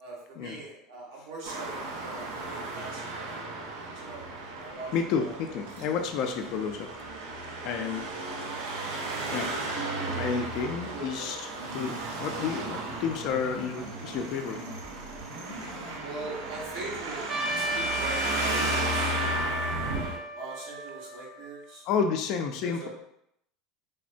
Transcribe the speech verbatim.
Uh, for yeah. me, uh, I'm more so. Uh, me too. Me too. I watch basketball also. And yeah, I think is what teams are is your favorite? Well, my favorite Los Angeles Lakers. Oh, the same, same.